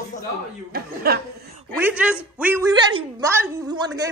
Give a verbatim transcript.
You thought you were gonna win. We just we we ready. We want to game.